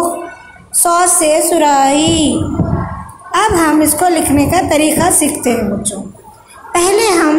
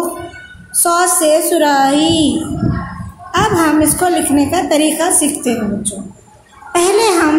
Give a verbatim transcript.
सौ से सुराही। अब हम इसको लिखने का तरीका सीखते हैं बच्चों। पहले हम